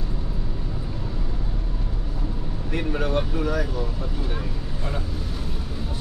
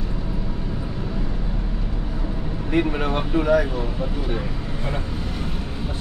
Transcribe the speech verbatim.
Din mana waktu lah, waktu ni. Mana?